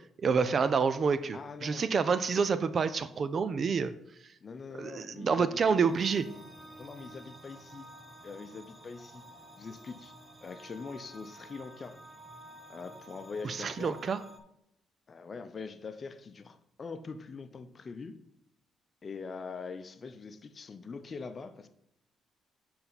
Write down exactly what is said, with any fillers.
et on va faire un arrangement avec eux. Ah, je sais qu'à vingt-six ans ça peut paraître surprenant, mais euh, non, non, non, non, euh, dans votre cas on est obligé. Non, non, mais ils habitent pas ici. Euh, ils habitent pas ici. Je vous explique. Euh, actuellement ils sont au Sri Lanka euh, pour un voyage. Au Sri Lanka euh, Ouais, un voyage d'affaires qui dure un peu plus longtemps que prévu. Et euh, ils, en fait, je vous explique qu'ils sont bloqués là-bas parce